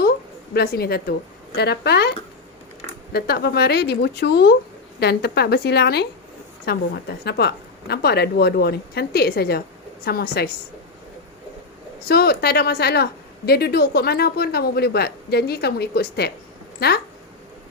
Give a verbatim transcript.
belah sini satu. Dah dapat. Letak pembaris di bucu. Dan tepat bersilang ni. Sambung atas. Nampak? Nampak tak dua-dua ni? Cantik saja. Sama saiz. So, tak ada masalah. Dia duduk kot mana pun kamu boleh buat. Janji kamu ikut step. Nah?